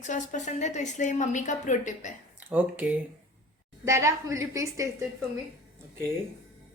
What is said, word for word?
Sauce पसंद है तो इसलिए मम्मी का प्रो टिप है. ओके. दादा, will you please taste it for me? Okay.